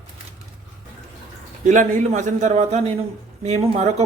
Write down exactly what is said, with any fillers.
ఇలా నీళ్లు మసిలిన తర్వాత నేను మేము మరొక